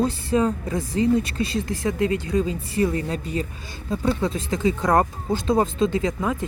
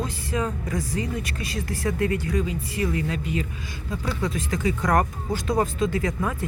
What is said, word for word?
Ось резиночки шістдесят дев'ять гривень, цілий набір. Наприклад, ось такий краб коштував сто дев'ятнадцять,